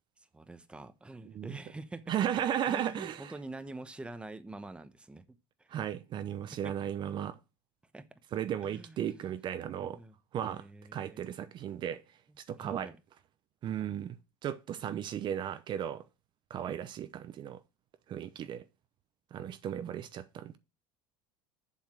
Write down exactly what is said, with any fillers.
そうですか。うえん。ー本当に何も知らないままなんですね。はい。何も知らないまま、それでも生きていくみたいなのを、まあ、書いてる作品で、ちょっと可愛い。はい。うん。ちょっと寂しげなけど、可愛らしい感じの雰囲気で、あの、一目惚れしちゃったん